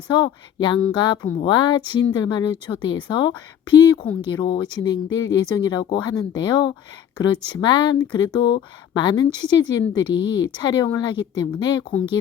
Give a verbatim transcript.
그래서 양가 부모와 지인들만을 초대해서 비공개로 진행될 예정이라고 하는데요. 그렇지만 그래도 많은 취재진들이 촬영을 하기 때문에 공개